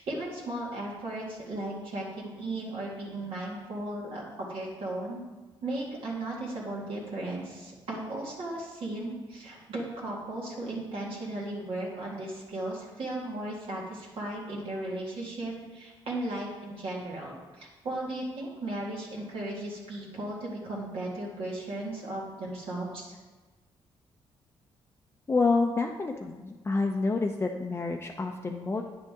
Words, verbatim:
Even small efforts like checking in or being mindful uh, of your tone make a noticeable difference. I've also seen that couples who intentionally work on these skills feel more satisfied in their relationship and life in general. Well, do you think marriage encourages people to become better versions of themselves? Well, definitely. I've noticed that marriage often motivates